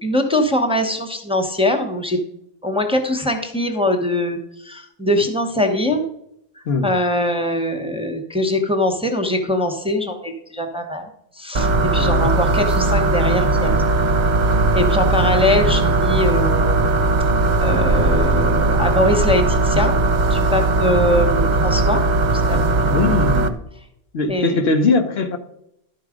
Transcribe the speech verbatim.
Une auto-formation financière, donc j'ai au moins quatre ou cinq livres de de finances à lire, Mmh. heu, que j'ai commencé. Donc j'ai commencé, j'en ai lu déjà pas mal et puis j'en ai encore quatre ou cinq derrière qui attendent et puis en parallèle, je lis, heu heu, à Maurice Laetitia, du pape, heu, François, juste avant Mmh. Mais qu'est-ce que et tu as dit après le pape?